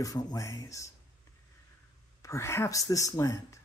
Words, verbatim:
different ways. Perhaps this Lent,